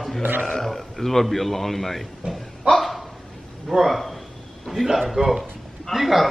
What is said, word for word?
Uh, this is about to be a long night. Oh, bruh, you gotta go. You gotta.